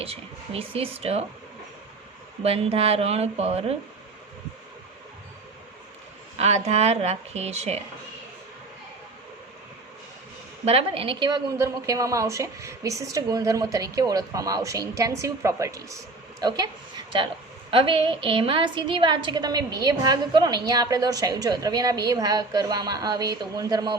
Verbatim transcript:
છે વિશિષ્ટ બંધારણ પર આધાર રાખે છે. બરાબર, એને કેવા ગુણધર્મો કહેવામાં આવશે? વિશિષ્ટ ગુણધર્મો તરીકે ઓળખવામાં આવશે, ઇન્ટેન્સિવ પ્રોપર્ટીઝ. ઓકે, ચાલો હવે એમાં સીધી વાત છે કે તમે બે ભાગ કરો ને, અહીંયા આપણે દર્શાવ્યું જો દ્રવ્યના બે ભાગ કરવામાં આવે તો ગુણધર્મ